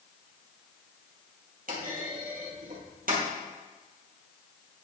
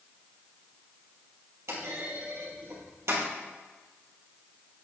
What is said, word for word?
(no speech)